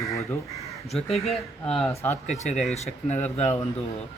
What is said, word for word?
ಇರ್ಬೋದು. ಜೊತೆಗೆ ಸಾತ್ ಕಚೇರಿ ಶಕ್ತಿನಗರದ ಒಂದು